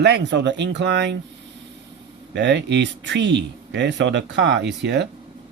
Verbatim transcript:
length of the incline, okay, is three. Okay, so the car is here.